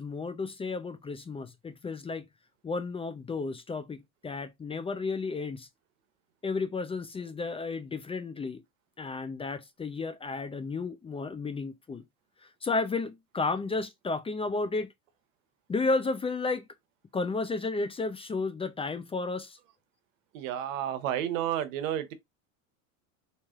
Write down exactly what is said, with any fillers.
More to say about Christmas. It feels like one of those topics that never really ends. Every person sees the, it differently, and that's the year add a new more meaningful. So I feel calm just talking about it. Do you also feel like conversation itself shows the time for us? Yeah, why not? You know, it